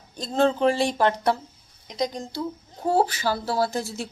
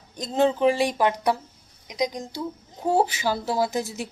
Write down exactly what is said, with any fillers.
Ignore করলেই পারতাম। এটা কিন্তু খুব শান্ত মাথায় যদি